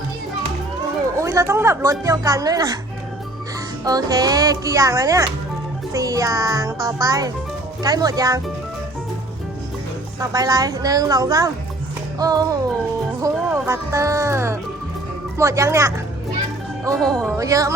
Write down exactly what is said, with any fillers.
โอ้โหอุ้ยเราต้องแบบรถเดียวกันด้วยนะโอเคกี่อย่างแล้วเนี่ยสี่อย่างต่อไปใกล้หมดยังต่อไปอะไรหนึ่งสองสามโอ้โหบัตเตอร์หมดยังเนี่ยโอ้โหเยอะ